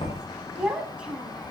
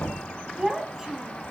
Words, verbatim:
Your turn.